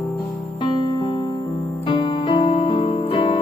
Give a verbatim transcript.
(no speech)